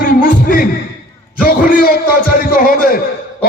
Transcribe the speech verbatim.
মুসলিম যখনই অত্যাচারিত হবে